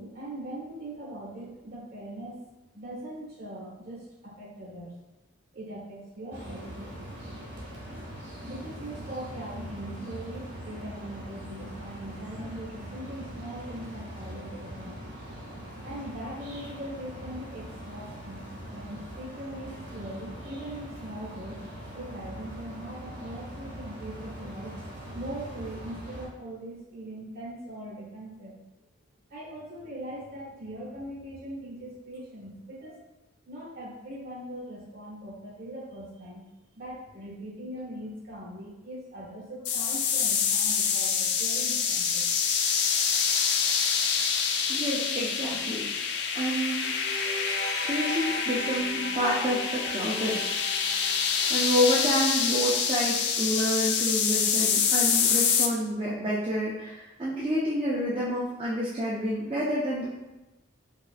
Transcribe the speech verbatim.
And when you think about it, the fairness doesn't uh, just affect others, it affects your identity. Because you stop carrying stories, data analysis, and celebrate simple small things that follow the plan. And that invisible wisdom exhausts me. And people may still, even in small ways, show guidance on how ourselves can create life more fully instead of always feeling tense or defensive. I also realized that clear communication teaches patience because not everyone will respond perfectly the first time, but repeating your needs calmly gives others a chance to understand without appearing defensive. Yes, exactly. And patience become part of the process. And over time, both sides learn to listen and respond be- better and creating a rhythm of understanding rather than